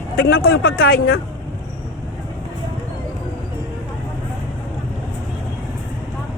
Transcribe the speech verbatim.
Tingnan ko yung pagkain niya.